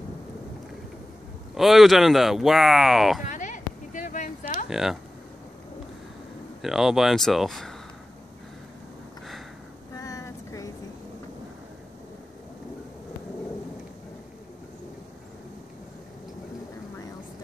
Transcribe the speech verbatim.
어이구 잘한다. 와우. Got it? He did it by himself? Yeah. Did it all by himself. That's crazy.